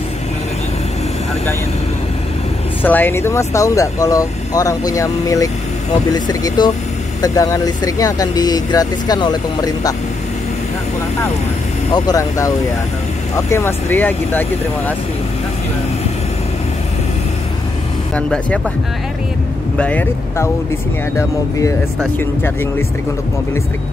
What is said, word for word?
harganya dulu. Selain itu Mas tahu nggak kalau orang punya milik mobil listrik itu tegangan listriknya akan digratiskan oleh pemerintah? Nggak, kurang tahu Mas. Oh kurang tahu ya. Kurang tahu. Oke Mas Dria, gitu aja, terima kasih. Kan Mbak siapa? Uh, Erin. Mbak Erin tahu di sini ada mobil eh, stasiun charging listrik untuk mobil listrik?